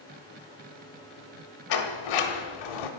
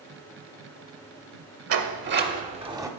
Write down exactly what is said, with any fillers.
(no speech)